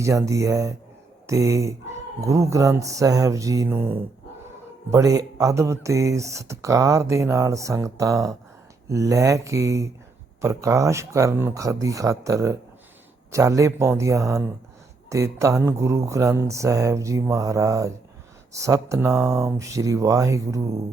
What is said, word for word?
ਜਾਂਦੀ ਹੈ ਅਤੇ ਗੁਰੂ ਗ੍ਰੰਥ ਸਾਹਿਬ ਜੀ ਨੂੰ ਬੜੇ ਅਦਬ ਅਤੇ ਸਤਿਕਾਰ ਦੇ ਨਾਲ ਸੰਗਤਾਂ ਲੈ ਕੇ ਪ੍ਰਕਾਸ਼ ਕਰਨ ਦੀ ਖਾਤਰ ਚਾਲੇ ਪਾਉਂਦੀਆਂ ਹਨ ਅਤੇ ਧੰਨ ਗੁਰੂ ਗ੍ਰੰਥ ਸਾਹਿਬ ਜੀ ਮਹਾਰਾਜ। ਸਤਿਨਾਮ ਸ਼੍ਰੀ ਵਾਹਿਗੁਰੂ।